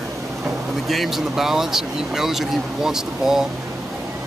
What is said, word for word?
And the game's in the balance, and he knows that he wants the ball.